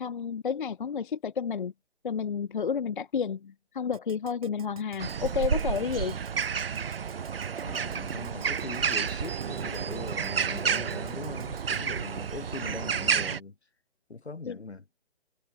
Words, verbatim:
Xong tới ngày có người ship tới cho mình, rồi mình thử rồi mình trả tiền, không được thì thôi thì mình hoàn hàng, ô kê quá trời quý vị. Thế thì những người ship như vậy là họ họ họ đúng hông? Cũng được mà, cái ship đó cũng cũng pháp nhận mà.